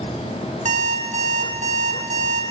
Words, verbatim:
(no speech)